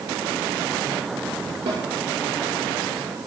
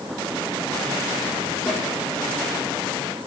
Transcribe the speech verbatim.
(no speech)